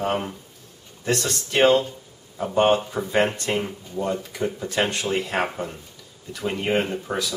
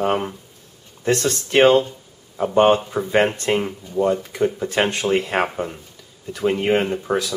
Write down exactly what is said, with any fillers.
Um, this is still about preventing what could potentially happen between you and the person